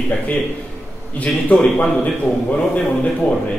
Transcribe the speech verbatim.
che i genitori quando depongono devono deporre